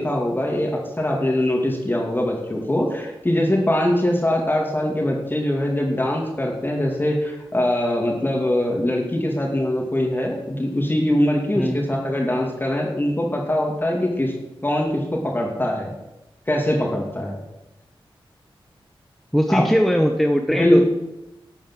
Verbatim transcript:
देखा होगा, ये अक्सर आपने नोटिस किया होगा बच्चों को, कि जैसे पाँच छः सात आठ साल के बच्चे जो है जब डांस करते हैं, जैसे आ, मतलब लड़की के साथ मतलब कोई है उसी की उम्र की, हम्म। उसके साथ अगर डांस कर रहे हैं, तो उनको पता होता है कि किस कौन किसको पकड़ता है, कैसे पकड़ता है। वो सीखे आप हुए होते हैं, वो ट्रेंड बिल